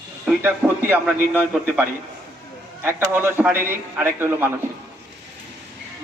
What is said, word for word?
দুইটা ক্ষতি আমরা নির্ণয় করতে পারি, একটা হলো শারীরিক আর একটা হলো মানসিক।